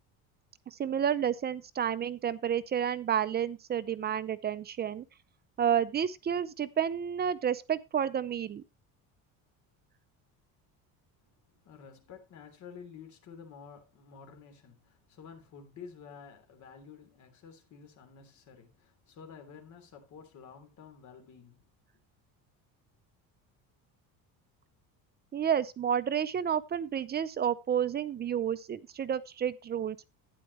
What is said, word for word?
Similar lessons, timing, temperature, and balance uh, demand attention. Uh, these skills depend uh, respect for the meal. Uh, respect naturally leads to the more modernation. So when food is va- valued, excess feels unnecessary. So the awareness supports long-term well-being. Yes, moderation often bridges opposing views instead of strict rules.